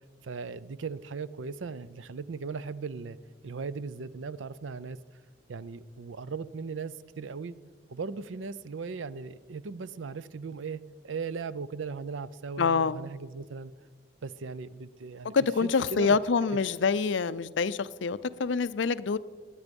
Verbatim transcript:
فدي كانت حاجة كويسة اللي خلّتني كمان أحب ال الهواية دي بالذات، إنها بتعرّفني على ناس يعني وقرّبت منّي ناس كتير أوي، وبرضه في ناس اللي هو إيه، يعني يا دوب بس معرفتي بيهم إيه، آآ لعب وكده لو هنلعب سوا، لو آه. هنحجز مثلًا، بس يعني بت يعني ممكن تكون بتفيدني كده شخصياتهم وبتفيدني مش زي مش زي شخصياتك، فبالنسبة لك دول